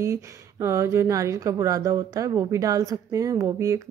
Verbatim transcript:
जो नारियल का बुरादा होता है वो भी डाल सकते हैं, वो भी एक